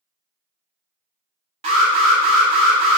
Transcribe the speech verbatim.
(no speech)